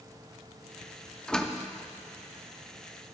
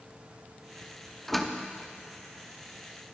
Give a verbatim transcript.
(no speech)